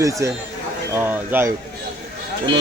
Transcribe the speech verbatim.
হয়েছে যাই হোক।